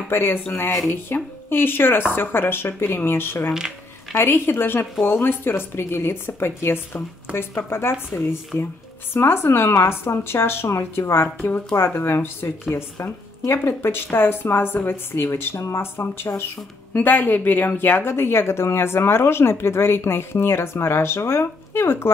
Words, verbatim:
порезанные орехи. И еще раз все хорошо перемешиваем. Орехи должны полностью распределиться по тесту, то есть попадаться везде. В смазанную маслом чашу мультиварки выкладываем все тесто. Я предпочитаю смазывать сливочным маслом чашу. Далее берем ягоды. Ягоды у меня замороженные, предварительно их не размораживаю. И выкладываю.